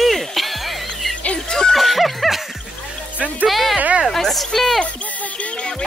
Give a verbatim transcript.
Centopedes! É, a chifre!